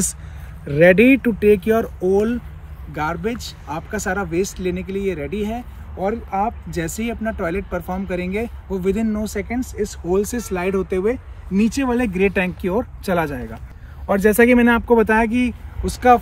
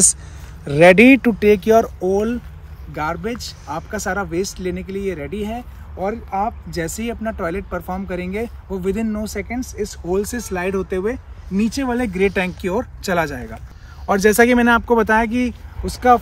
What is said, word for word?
Ready to take your all garbage, आपका सारा waste लेने के लिए ये रेडी है। और आप जैसे ही अपना टॉयलेट परफॉर्म करेंगे वो विद इन नो सेकेंड्स इस होल से स्लाइड होते हुए नीचे वाले ग्रे टैंक की ओर चला जाएगा। और जैसा कि मैंने आपको बताया कि उसका